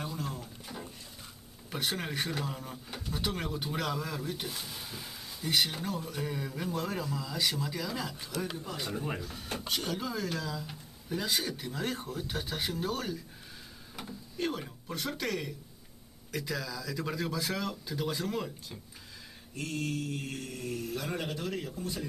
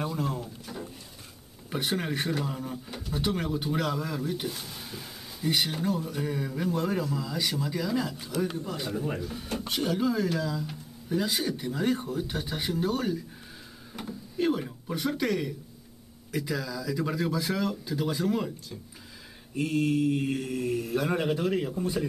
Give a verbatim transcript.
Uno, personas que yo no, no, no estoy muy acostumbrado a ver, ¿viste? Y dicen, no, eh, vengo a ver a, a ese Matías Donato, a ver qué pasa. Al nueve. Sí, al nueve de la, de la séptima, dijo, está, está haciendo goles. Y bueno, por suerte, esta, este partido pasado te tocó hacer un gol. Sí. Y ganó la categoría. ¿Cómo salió?